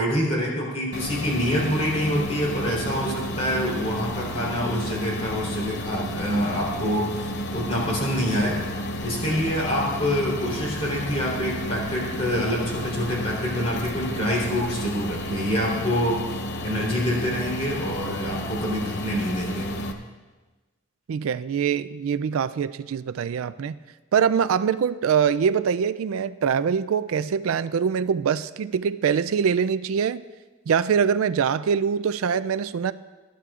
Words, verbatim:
ही करें, क्योंकि किसी की नीयत बुरी नहीं होती है, पर ऐसा हो सकता है वहाँ का खाना उस जगह का उस जगह खा आपको उतना पसंद नहीं आए। इसके लिए आप कोशिश करें कि आप एक पैकेट अलग छोटे छोटे पैकेट बना के कुछ ड्राई फ्रूट्स जरूर रखें। ये आपको एनर्जी देते रहेंगे और आपको कभी थकने नहीं देंगे। ठीक है, ये ये भी काफ़ी अच्छी चीज़ बताई है आपने। पर अब मैं आप मेरे को अ, ये बताइए कि मैं ट्रैवल को कैसे प्लान करूँ? मेरे को बस की टिकट पहले से ही ले लेनी चाहिए, या फिर अगर मैं जाके लूँ तो शायद मैंने सुना